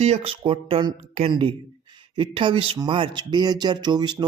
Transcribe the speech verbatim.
x cotton candy અઠ્ઠાવીસ March બે હજાર ચોવીસનો